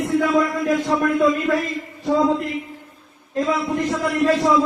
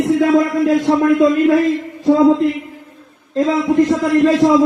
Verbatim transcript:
শ্রীরাম বরাকাণ্ডের সম্মানিত নির্বাহী সভাপতি এবং প্রতিষ্ঠাতা নির্বাহী সভাপতি